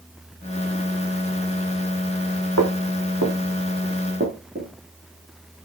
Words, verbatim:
(no speech)